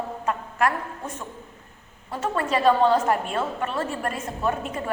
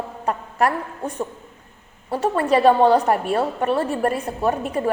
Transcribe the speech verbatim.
tekan usuk. Untuk menjaga molo stabil, perlu diberi sekur di kedua